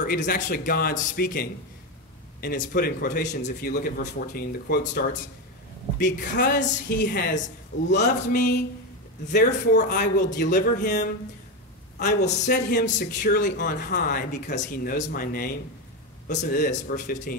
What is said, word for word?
it is actually God speaking, and it's put in quotations. If you look at verse fourteen, the quote starts, "Because he has loved me, therefore I will deliver him. I will set him securely on high because he knows my name." Listen to this, verse fifteen.